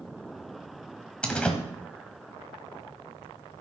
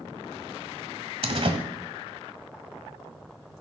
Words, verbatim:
(no speech)